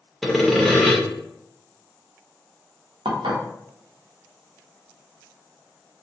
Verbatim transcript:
(no speech)